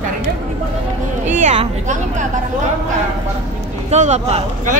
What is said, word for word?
Carinya di mana? Iya. Itu langka, barang langka, barang penting. Betul, Bapak. Wow.